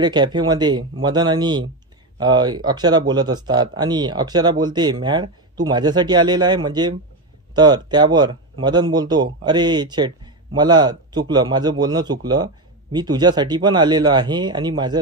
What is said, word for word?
कॅफेमध्ये मदन आणि अक्षरा बोलत असतात आणि अक्षरा बोलते, मॅड तू माझ्यासाठी आलेला आहे म्हणजे? तर त्यावर मदन बोलतो, अरे छेट मला चुकलं, माझं बोलणं चुकलं, मी तुझ्यासाठी पण आलेलो आहे आणि माझं